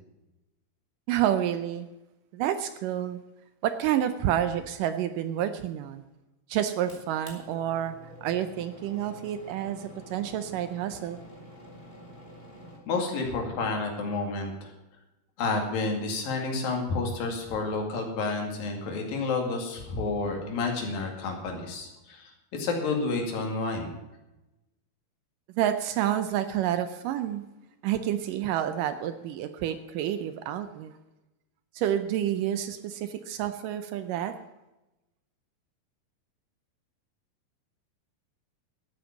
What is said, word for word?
Oh, really? That's cool. What kind of projects have you been working on? Just for fun, or are you thinking of it as a potential side hustle? Mostly for fun at the moment. I've been designing some posters for local brands and creating logos for imaginary companies. It's a good way to unwind. That sounds like a lot of fun. I can see how that would be a great creative outlet. So, do you use a specific software for that?